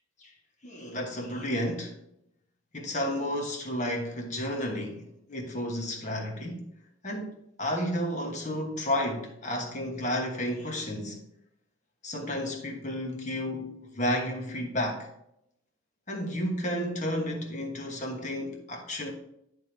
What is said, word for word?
Hmm, that's a brilliant. It's almost like journaling. It forces clarity. And I have also tried asking clarifying questions. Sometimes people give vague feedback, and you can turn it into something actionable.